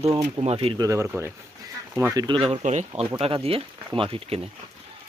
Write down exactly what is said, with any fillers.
একদম কুমা ফিডগুলো ব্যবহার করে কুমা ফিডগুলো ব্যবহার করে অল্প টাকা দিয়ে কুমা ফিড কেনে।